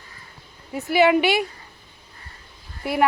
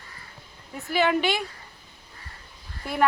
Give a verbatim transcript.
दिसली अंडी तीन